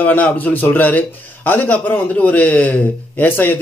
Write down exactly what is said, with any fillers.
வேணாம் அப்படின்னு சொல்லி சொல்றாரு. அதுக்கப்புறம் வந்துட்டு ஒரு ஏசாயா